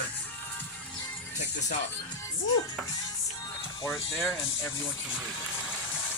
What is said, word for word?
Check this out. Woo! Pour it there and everyone can use it.